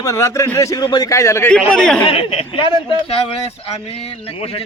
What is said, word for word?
रात्री dressing room मध्ये काय झालं काही त्यानंतर त्यावेळेस आम्ही